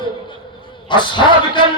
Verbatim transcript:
আসহাব